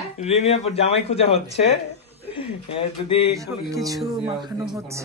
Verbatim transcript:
রিমিয়াপুর জামাই খোঁজা হচ্ছে, যদি কিছু মাখানো হচ্ছে।